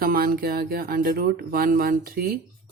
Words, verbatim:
कमान के आ गया under root one one three